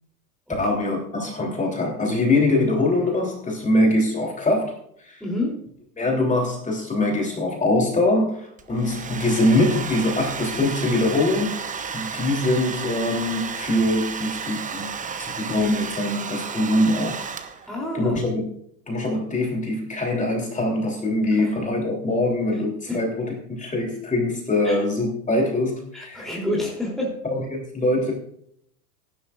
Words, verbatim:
Cardio ist vom Vorteil. Also je weniger Wiederholungen du machst, desto mehr gehst du auf Kraft. Mhm. Je mehr du machst, desto mehr gehst du auf Ausdauer. Und diese mit, diese acht bis fünfzehn Wiederholungen, die sind ähm, für die, die wollen jetzt sagen, das Volumen auch. Ah. Du musst, schon, du musst aber definitiv keine Angst haben, dass du irgendwie von heute auf morgen, wenn du zwei Proteinshakes trinkst, äh, so weit wirst. Okay, gut. Aber die ganzen Leute.